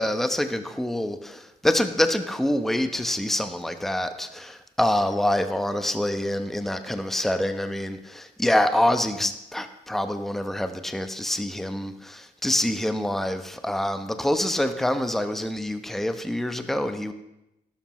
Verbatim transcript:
uh, that's like a cool. That's a that's a cool way to see someone like that uh, live, honestly, and in that kind of a setting. I mean, yeah, Ozzy probably won't ever have the chance to see him to see him live. Um, the closest I've come is I was in the U K a few years ago, and he